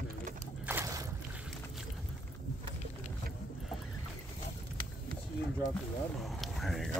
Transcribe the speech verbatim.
See him drop the rod on. There you go.